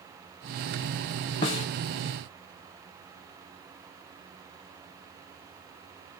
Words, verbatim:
(no speech)